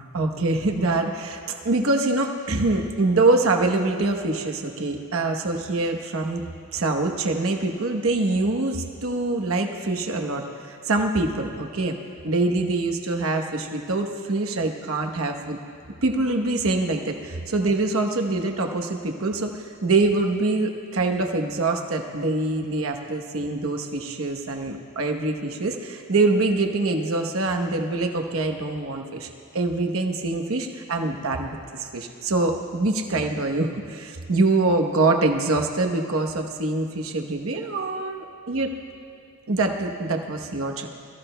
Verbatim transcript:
Okay, that because you know those availability of fishes. Okay, uh, so here from South Chennai people they used to like fish a lot. Some people, okay, daily they used to have fish. Without fish, I can't have food. People will be saying like that. So there is also direct opposite people. So they would be kind of exhausted daily after seeing those fishes and every fishes. They will be getting exhausted and they'll be like, okay, I don't want fish. Every time seeing fish, I'm done with this fish. So which kind are you? You got exhausted because of seeing fish everywhere, or you that that was your job?